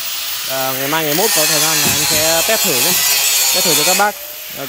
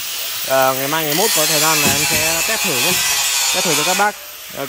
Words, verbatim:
À, ngày mai ngày mốt có thời gian là em sẽ test thử nhé, test thử cho các bác. À,